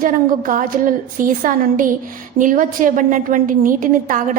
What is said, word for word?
రంగు గాజుల సీసా నుండి నిల్వ చేయబడినటువంటి నీటిని తాగడం